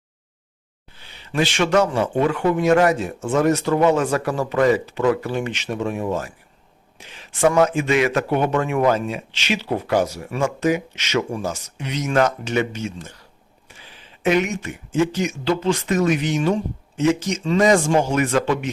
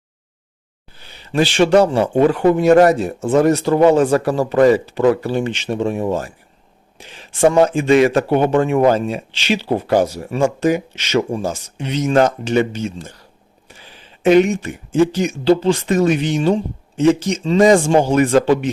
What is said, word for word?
Нещодавно у Верховній Раді зареєстрували законопроект про економічне бронювання. Сама ідея такого бронювання чітко вказує на те, що у нас війна для бідних. Еліти, які допустили війну, які не змогли запобігти